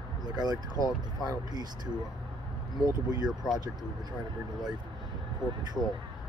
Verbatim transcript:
Like I like to call it the final piece to a multiple year project that we've been trying to bring to life for Patrol.